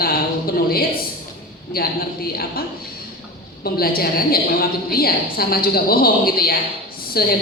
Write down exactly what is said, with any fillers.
tahu penulis, nggak ngerti apa pembelajaran, ya memang dia sama juga bohong gitu ya. Sehebat